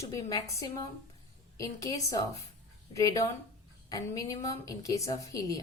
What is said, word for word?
to be maximum in case of radon and minimum in case of helium.